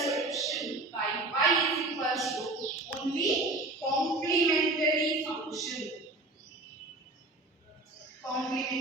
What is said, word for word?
solution by y is equals to only complementary function. Complementary